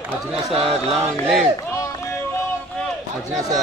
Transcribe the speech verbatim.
Ajna sir, long live. Ajna sir.